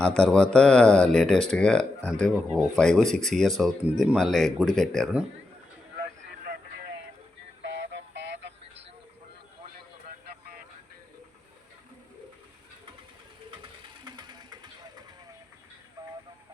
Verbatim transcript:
ఆ తర్వాత లేటెస్ట్గా అంటే ఒక ఫైవ్ సిక్స్ ఇయర్స్ అవుతుంది మళ్ళీ గుడి కట్టారు.